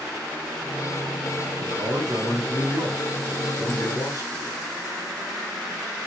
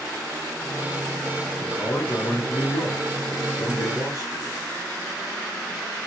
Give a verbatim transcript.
College, I went to New York. Columbia Law School.